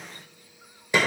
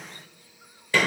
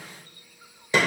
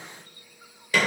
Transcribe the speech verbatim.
(no speech)